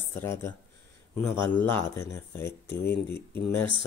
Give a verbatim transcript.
strada, una vallata in effetti, quindi immersa